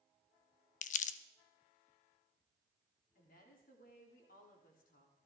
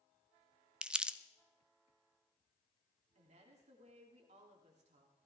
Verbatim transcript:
And that is the way we all of us talk.